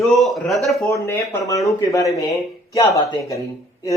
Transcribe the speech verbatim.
जो रदरफोर्ड ने परमाणु के बारे में क्या बातें करी।